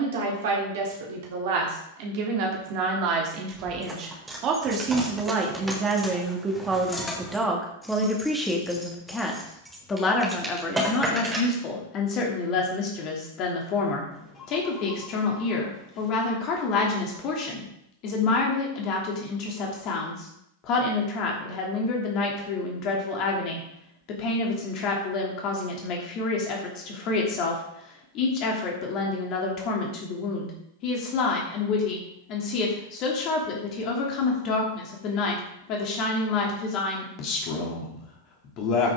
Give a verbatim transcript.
died fighting desperately to the last, and giving up its nine lives inch by inch. Authors seem to delight in exaggerating the good qualities of the dog, while they depreciate those of the cat. The latter, however, is not less useful, and certainly less mischievous, than the former. The tape of the external ear, or rather cartilaginous portion, is admirably adapted to intercept sounds. Caught in a trap, it had lingered the night through in dreadful agony, the pain of its entrapped limb causing it to make furious efforts to free itself, each effort but lending another torment to the wound. He is sly and witty, and seeth so sharply that he overcometh darkness of the night by the shining light of his eyne. Strong, black